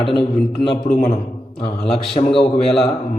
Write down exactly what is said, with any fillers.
మాటను వింటున్నప్పుడు మనం అలక్ష్యంగా ఒకవేళ